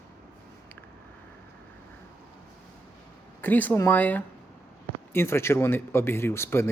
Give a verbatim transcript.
Крісло має інфрачервоний обігрів спини.